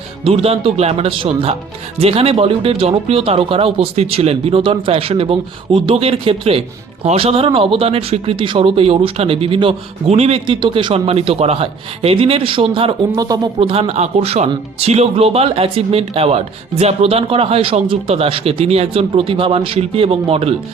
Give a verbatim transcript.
দুর্দান্ত গ্ল্যামারাস সন্ধ্যা, যেখানে বলিউডের জনপ্রিয় তারকারা উপস্থিত ছিলেন। বিনোদন, ফ্যাশন এবং উদ্যোগের ক্ষেত্রে অসাধারণ অবদানের স্বীকৃতি স্বরূপ এই অনুষ্ঠানে বিভিন্ন গুণী ব্যক্তিত্বকে সম্মানিত করা হয়। এদিনের সন্ধ্যার অন্যতম প্রধান আকর্ষণ ছিল গ্লোবাল অ্যাচিভমেন্ট অ্যাওয়ার্ড, যা প্রদান করা হয় সংযুক্তা দাসকে। তিনি একজন প্রতিভাবান শিল্পী এবং মডেল।